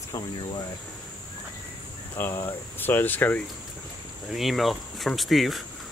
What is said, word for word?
coming your way. Uh, so I just got a, an email from Steve